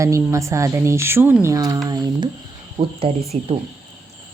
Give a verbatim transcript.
ನಿಮ್ಮ ಸಾಧನೆ ಶೂನ್ಯ ಎಂದು ಉತ್ತರಿಸಿತು.